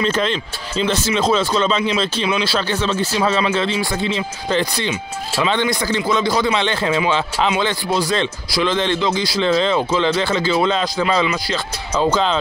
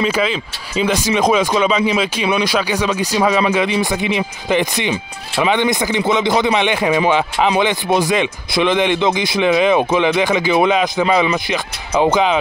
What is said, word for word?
יקרים, אם תשים לחול אז כל הבנקים ריקים, לא נשאר כסף בכיסים, הגם הגרדים מסכינים את העצים. על מה אתם מסתכלים? כל הבדיחות הם עליכם, עם מולץ בוזל שלא יודע לדאוג איש לרעהו, כל הדרך לגאולה השלמה ולמשיח ארוכה.